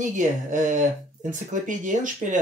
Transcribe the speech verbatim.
книги э, энциклопедии Эндшпиля